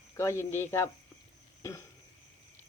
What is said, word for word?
ก็ยินดีครับ